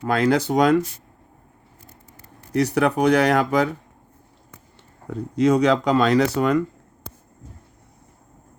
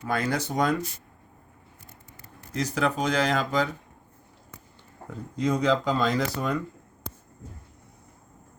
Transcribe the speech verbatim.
minus one इस तरफ हो जाए, यहाँ पर ये हो गया आपका माइनस वन,